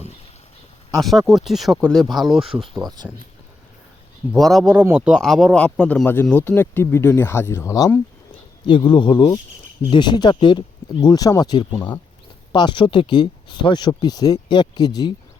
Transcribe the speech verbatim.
আশা করছি সকলে ভালো সুস্থ আছেন। বরাবরের মতো আবারও আপনাদের মাঝে নতুন একটি ভিডিও নিয়ে হাজির হলাম। এগুলো হলো দেশি জাতের গুলশা মাছের পোনা, পাঁচশো থেকে ছয়শো পিসে এক কেজি